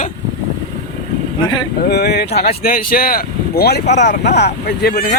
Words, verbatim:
थागासिनो एसे बङालि पारा आरो ना ओमफ्राय जेबो नङा